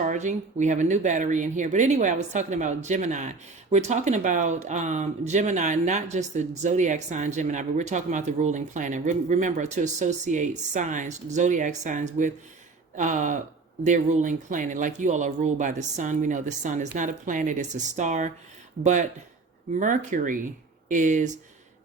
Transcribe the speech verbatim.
charging. We have a new battery in here. But anyway, I was talking about Gemini. We're talking about um, Gemini, not just the zodiac sign Gemini, but we're talking about the ruling planet. Re remember to associate signs, zodiac signs, with uh, their ruling planet. Like you all are ruled by the sun. We know the sun is not a planet, it's a star. But Mercury is